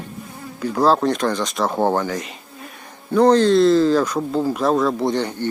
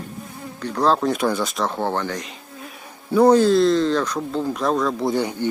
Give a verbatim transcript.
Від браку ніхто не застрахований. Ну і якщо завжди буде